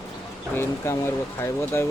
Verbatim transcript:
train কামার খাইব তাইব